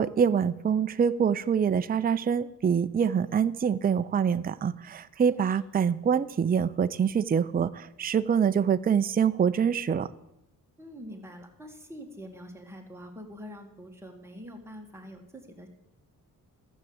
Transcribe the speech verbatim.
夜晚风吹过树叶的沙沙声，比夜很安静更有画面感啊。可以把感官体验和情绪结合，诗歌呢就会更鲜活真实了。嗯，明白了。那细节描写太多啊，会不会让读者没有办法有自己的